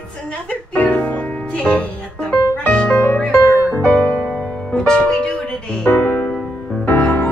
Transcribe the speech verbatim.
It's another beautiful day at the Russian River. What should we do today?